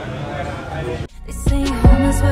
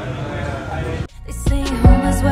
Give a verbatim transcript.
They say home is where